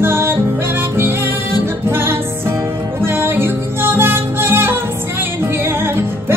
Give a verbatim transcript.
thought we're back in the past, where you can go back but I'm staying here.